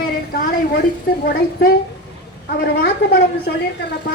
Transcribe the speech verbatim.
காலை ஒடித்து உடைத்து அவர் வாக்குமூலம் சொல்லியிருக்கிற